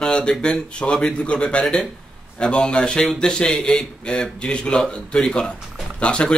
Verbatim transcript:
দেখবেন শোভা বৃদ্ধি করবে প্যারেডে এবং সেই উদ্দেশ্যে এই জিনিসগুলো তৈরি করা। তো আশা করি